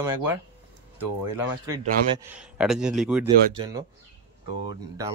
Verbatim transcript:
একবার তো এলাম অ্যাকচুয়ালি ড্রামে একটা জিনিস লিকুইড দেওয়ার জন্য। তো ড্রাম